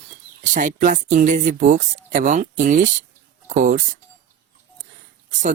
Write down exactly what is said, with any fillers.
ষাট প্লাস ইংরেজি বুকস এবং ইংলিশ কোর্স।